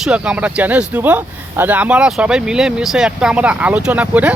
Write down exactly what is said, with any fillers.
আমরা চ্যালেঞ্জ দেবো আর আমরা সবাই মিলে মিশে একটা আমরা আলোচনা করে